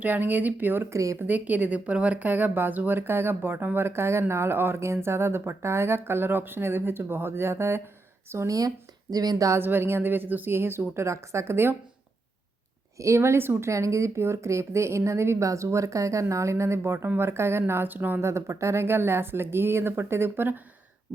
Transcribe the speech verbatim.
ਰਹਿਣਗੇ ਜੀ pure crepe ਦੇ। ਘੇਰੇ ਦੇ ਉੱਪਰ ਵਰਕ ਆਏਗਾ, ਬਾਜ਼ੂ ਵਰਕ ਆਏਗਾ, ਬਾਟਮ ਵਰਕ ਆਏਗਾ, ਨਾਲ ਔਰਗੈਂਜ਼ਾ ਦਾ ਦੁਪੱਟਾ ਆਏਗਾ। ਕਲਰ ਆਪਸ਼ਨ ਇਹਦੇ ਵਿੱਚ ਬਹੁਤ ਜ਼ਿਆਦਾ ਹੈ, ਸੋਹਣੀ ਹੈ। ਜਿਵੇਂ ਦਾਜ ਵਰੀਆਂ ਦੇ ਵਿੱਚ ਤੁਸੀਂ ਇਹ ਸੂਟ ਰੱਖ ਸਕਦੇ ਹੋ। ਇਹ ਵਾਲੇ ਸੂਟ ਰਹਿਣਗੇ ਜੀ ਪਿਓਰ ਕ੍ਰੇਪ ਦੇ। ਇਹਨਾਂ ਦੇ ਵੀ ਬਾਜ਼ੂ ਵਰਕ ਆਏਗਾ, ਨਾਲ ਇਹਨਾਂ ਦੇ ਬਾਟਮ ਵਰਕ ਆਏਗਾ, ਨਾਲ ਚਨੌਨ ਦਾ ਦੁਪੱਟਾ ਰਹੇਗਾ। ਲੈਸ ਲੱਗੀ ਹੋਈ ਹੈ ਦੁਪੱਟੇ ਦੇ ਉੱਪਰ।